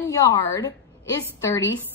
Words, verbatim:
yard is thirty